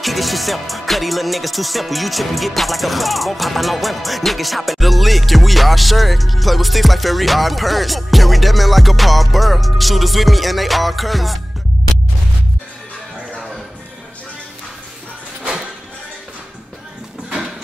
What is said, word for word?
Keep this shit simple. Cut these little niggas too simple. You trip, you get popped like a pimple. Won't pop out no rental. Niggas hopping the lick and we all shirt. Play with sticks like fairy odd parents. Carry that man like a Paul Burr. Shooters with me and they all curtains.